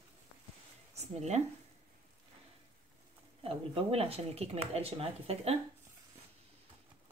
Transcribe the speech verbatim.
بسم الله. اول باول عشان الكيك ما يتقلش معاكي فجأة.